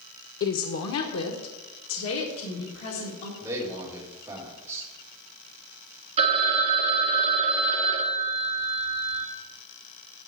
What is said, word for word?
It is long outlived. Today it can be present on... They want it fast.